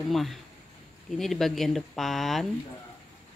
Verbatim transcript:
rumah. Ini di bagian depan.